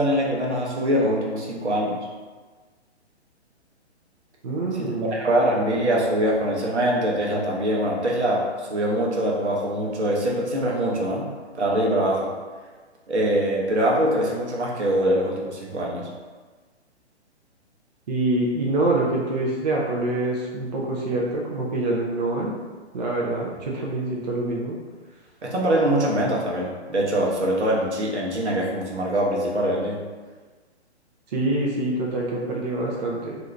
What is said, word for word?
nella che avevano subito los últimos cinco años. Mm. Si te pones a ver, Nvidia subió exponencialmente, Tesla también. Bueno, Tesla subió mucho, después bajó mucho, siempre, siempre es mucho, ¿no? Para arriba y para abajo. Eh, pero Apple creció mucho más que Google en los últimos cinco años. Y, y no, lo que tú dices de Apple es un poco cierto, como que ya no innovan, la verdad, yo también siento lo mismo. Están perdiendo mucho en ventas también. De hecho, sobre todo en, Chi- en China, que es como su mercado principal hoy en día. Sí, sí, total que han perdido bastante.